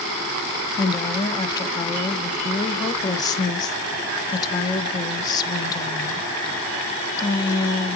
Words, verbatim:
And hour after hour, with weary hopelessness, the tired voice went on. "Diane,